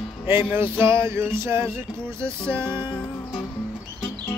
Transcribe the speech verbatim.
Em meus olhos a recordação